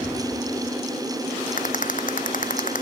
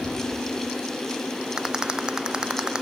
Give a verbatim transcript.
(no speech)